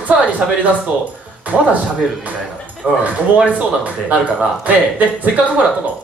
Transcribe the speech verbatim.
さらに喋り出すとまだ喋るみたいな、うん、思われそうなのでなるかな。ででせっかくほらこの